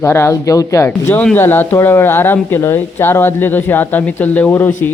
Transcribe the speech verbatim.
घराक जेवच्यासाठी जेवण झाला, थोडा वेळ आराम केलोय. चार वाजले तसे. आता मी चाललोय ओरोशी.